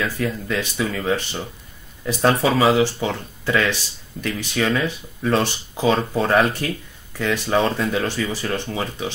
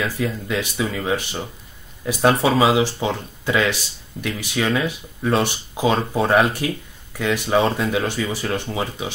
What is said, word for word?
de este universo. Están formados por tres divisiones: los Corporalki, que es la orden de los vivos y los muertos,